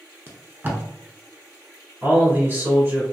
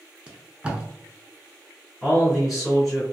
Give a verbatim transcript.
All these soldier